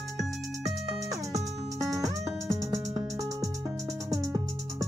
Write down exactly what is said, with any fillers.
(no speech)